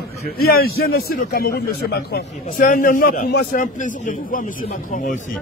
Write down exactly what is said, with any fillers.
Il y a un génocide au Cameroun, monsieur Macron. C'est un honneur pour moi, c'est un plaisir de vous voir, monsieur Macron. Moi aussi.